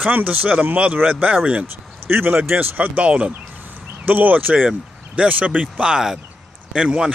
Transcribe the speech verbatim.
come to set a mother at variance, even against her daughter. The Lord said, there shall be five in one